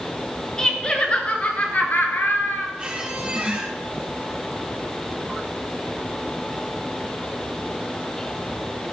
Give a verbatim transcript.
(no speech)